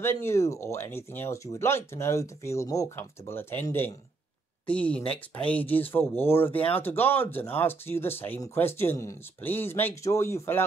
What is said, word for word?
venue, or anything else you would like to know to feel more comfortable attending. The next page is for War of the Outer Gods and asks you the same questions. Please make sure you fill out